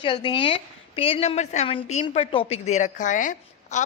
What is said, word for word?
चलते हैं, page number seventeen पर टॉपिक दे रखा है,